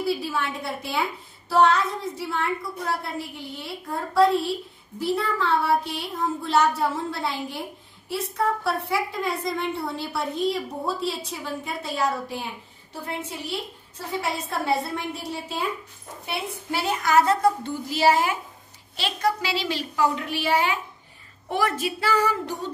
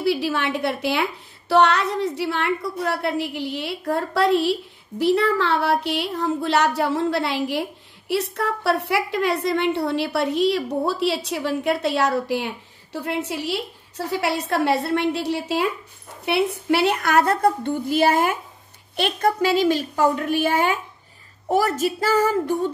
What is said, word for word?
भी डिमांड करते हैं। तो आज हम इस डिमांड को पूरा करने के लिए घर पर ही बिना मावा के हम गुलाब जामुन बनाएंगे। इसका परफेक्ट मेजरमेंट होने पर ही ये बहुत ही अच्छे बनकर तैयार होते हैं। तो फ्रेंड्स चलिए सबसे पहले इसका मेजरमेंट देख लेते हैं। फ्रेंड्स मैंने आधा कप दूध लिया है, एक कप मैंने मिल्क पाउडर लिया है और जितना हम दूध